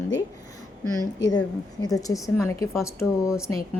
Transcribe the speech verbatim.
ఇది ఇది వచ్చేసి మనకి ఫస్ట్ స్నేక్